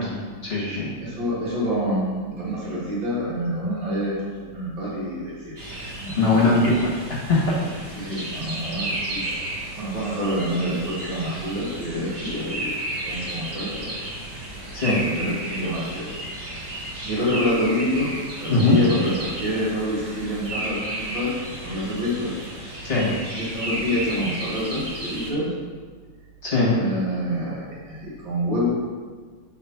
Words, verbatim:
Sì, sì, sì. Eso, eso con, con una cervecita en el, bueno, ahí adentro en el bar y delicioso. Una buena birra. Sí, sí, no, además, y, bueno, eso no solo en el coche con las culas, que son mucho más frescas, Sí. pero es mucho más fresco. Y el otro plato lindo, Ujú. tortilla con cualquier algo difícil en casa, con eso piensas, Sí. es una tortilla hecha con patatas fritas Sí. eh, y con huevo.